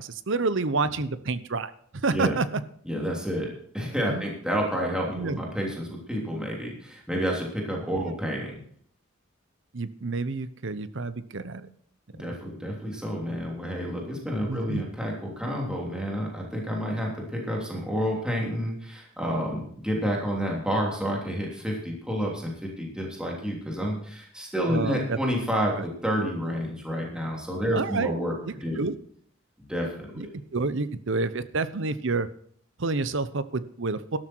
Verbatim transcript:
It's literally watching the paint dry. Yeah. Yeah, that's it. Yeah, I think that'll probably help me with my patience with people maybe. Maybe I should pick up oil painting. You maybe you could, you'd probably be good at it. Yeah. Definitely definitely so, man. Well, hey, look, it's been a really impactful convo, man. I I think I might have to pick up some oil painting, um, get back on that bar so I can hit fifty pull-ups and fifty dips like you, 'cause I'm still in Oh, that definitely. twenty-five to thirty range right now, so there's Alright, more work you to can do do. it. You Definitely. can do it, you can do it. If it's definitely if you're pulling yourself up with with a foot